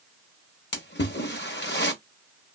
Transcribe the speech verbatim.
(no speech)